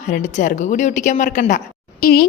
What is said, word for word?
രണ്ട് ചിറക് കൂടി ഒട്ടിക്കാൻ മറക്കണ്ട. ഇനിയും